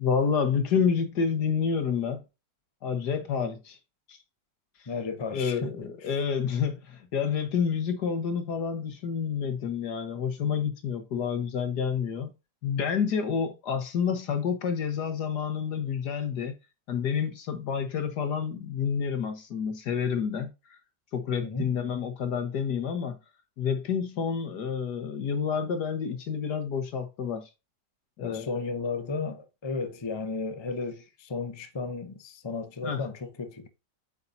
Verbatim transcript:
Valla bütün müzikleri dinliyorum ben. Ha, rap hariç. Ne Ee, yapar? evet. Ya rap'in müzik olduğunu falan düşünmedim yani. Hoşuma gitmiyor. Kulağa güzel gelmiyor. Bence o aslında Sagopa Ceza zamanında güzeldi. Yani benim sa- Baytar'ı falan dinlerim aslında. Severim de. Çok Hı rap hı. dinlemem o kadar demeyeyim ama rap'in son e, yıllarda bence içini biraz boşalttılar. E, Ya son yıllarda evet yani hele son çıkan sanatçılar falan çok kötü.